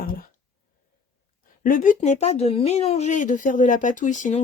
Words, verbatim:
Le but n'est pas de mélanger et de faire de la patouille, sinon